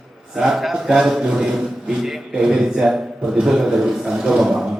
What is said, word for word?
സാക്ഷാത്കാരത്തിലൂടെയും വിജയം കൈവരിച്ച പ്രതിഭകളുടെ ഒരു സംഗമമാണ്.